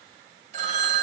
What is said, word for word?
(no speech)